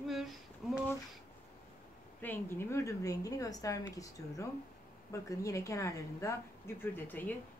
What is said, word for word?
mür, mor rengini, mürdüm rengini göstermek istiyorum. Bakın yine kenarlarında güpür detayı